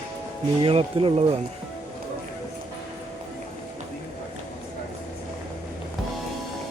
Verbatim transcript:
നീളത്തിലുള്ളതാണ്.